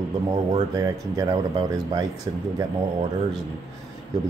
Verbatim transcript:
The more word that I can get out about his bikes, and he'll get more orders, and he'll be